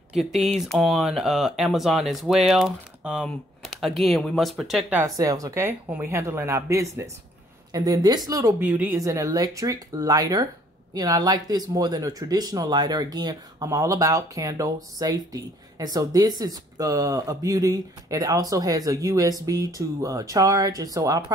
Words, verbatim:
Get these on uh, Amazon as well. Um, again, we must protect ourselves, okay, when we're handling our business. And then this little beauty is an electric lighter. You know, I like this more than a traditional lighter. Again, I'm all about candle safety. And so this is uh, a beauty. It also has a U S B to uh, charge. And so I'll probably